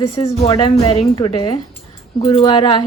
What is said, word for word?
This is what I am wearing today. गुरुवार आहे.